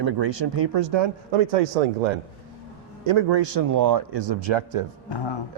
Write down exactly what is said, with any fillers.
immigration papers done. Let me tell you something, Glenn. Immigration law is objective. Uh-huh.